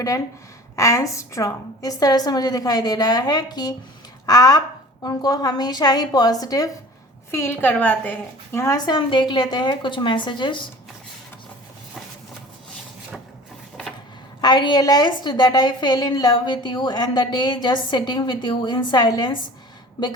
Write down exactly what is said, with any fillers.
Confident and strong. इस तरह से मुझे दिखाई दे रहा है कि आप उनको हमेशा ही पॉजिटिव फील करवाते हैं। यहाँ से हम देख लेते हैं कुछ messages. I realized that I fell in love with you and the day just sitting with you in silence